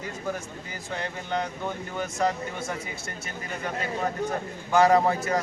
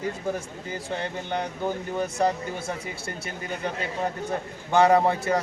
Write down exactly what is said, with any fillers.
हीच परिस्थिती सोयाबीनला दोन दिवस सात दिवसाची एक्सटेन्शन दिलं जाते, पण त्याचं बारा मार्च